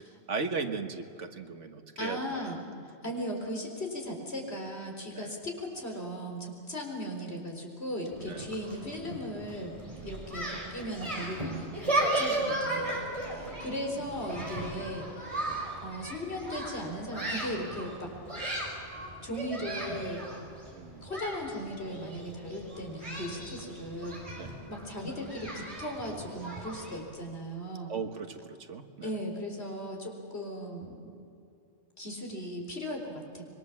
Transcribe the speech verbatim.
아이가 있는 집 같은 경우에는 어떻게 해야 되나요? 아. 아니요. 그 시트지 자체가 뒤가 스티커처럼 접착면이래 가지고 이렇게 네. 뒤에 있는 필름을 이렇게 벗기면은 되거든요. 그래서 이게 어 소변되지 않은 사람 그게 이렇게 막 종이를 커다란 종이를 만약에 다룰 때는 그 시트지를 네. 막 자기들끼리 붙어 가지고 막 그럴 수가 있잖아요. 어 그렇죠, 그렇죠. 네. 네. 그래서 쪼끔 기술이 필요할 것 같아요.